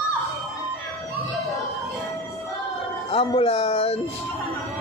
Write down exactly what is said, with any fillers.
Ambulance!